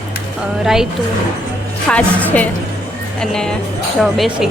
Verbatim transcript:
રાયતું છાશ છે અને જો બેસી